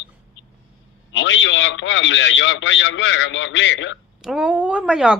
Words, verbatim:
ไม่หยอกความเลยหยอกไปหยอกมากก็บอกเลขเนาะโอ้ยมาหยอก